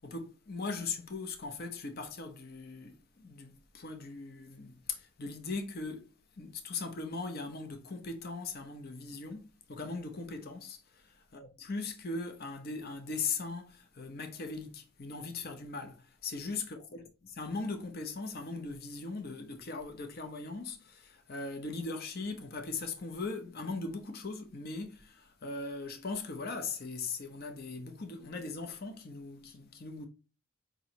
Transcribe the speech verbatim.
On peut, moi, je suppose qu'en fait, je vais partir du, du point du, de l'idée que tout simplement, il y a un manque de compétences et un manque de vision, donc un manque de compétences, euh, plus qu'un dé, un dessein euh, machiavélique, une envie de faire du mal. C'est juste que en fait, c'est un manque de compétences, un manque de vision, de, de, clair, de clairvoyance, euh, de leadership, on peut appeler ça ce qu'on veut, un manque de beaucoup de choses, mais euh, je pense que voilà, c'est, c'est, on a des, beaucoup de, on a des enfants qui nous, qui, qui nous goûtent.